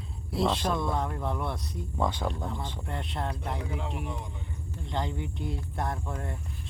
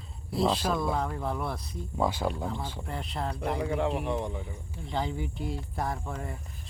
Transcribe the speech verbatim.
ইনশাআল্লাহ আমি ভালো আছি মাশাআল্লাহ। আমার প্রেসার, ডায়াবেটিস ডায়াবেটিস তারপরে